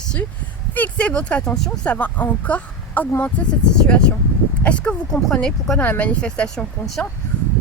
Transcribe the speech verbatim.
Fixez votre attention, ça va encore augmenter cette situation. Est-ce que vous comprenez pourquoi dans la manifestation consciente,